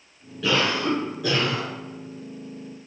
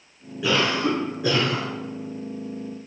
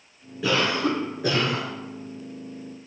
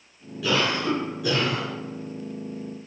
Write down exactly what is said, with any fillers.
(no speech)